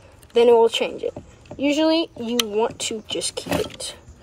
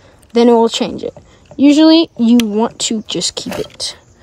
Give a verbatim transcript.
then it will change it. Usually, you want to just keep it